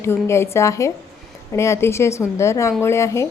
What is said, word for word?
ठेवून घ्यायचं आहे आणि अतिशय सुंदर रांगोळी आहे।